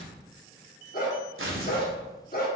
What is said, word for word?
(no speech)